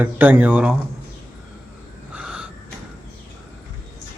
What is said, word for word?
கரெக்டாக இங்கே வரும்.